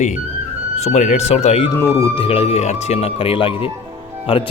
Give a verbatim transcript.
ಸುಮಾರು ಎರಡು ಸಾವಿರದ ಐದುನೂರು ಹುದ್ದೆಗಳಿಗೆ ಅರ್ಜಿಯನ್ನು ಕರೆಯಲಾಗಿದೆ. ಅರ್ಜಿ